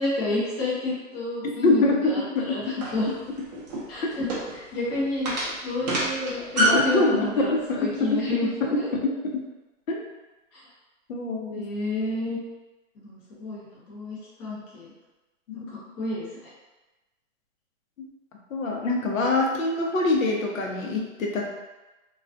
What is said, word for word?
なんかエキサイテッド部分があったら、なんか逆にどういう内容なのかすごい気になりますね。そうです。ええ、でもすごいな、貿易関係のかっこいいですね。あとは、なんかワーキングホリデーとかに行ってた